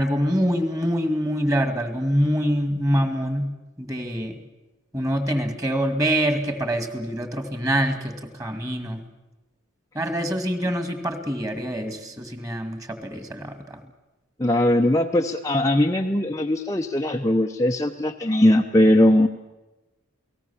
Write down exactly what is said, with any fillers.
algo muy, muy, muy, la verdad, algo muy mamón de uno tener que volver, que para descubrir otro final, que otro camino. La verdad, eso sí, yo no soy partidario de eso, eso sí me da mucha pereza, la verdad. La verdad, pues a, a mí me, gu- me gusta la historia del juego, es entretenida, pero